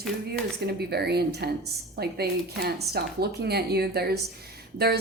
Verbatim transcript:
two of you is going to be very intense. Like, they can't stop looking at you. There's there's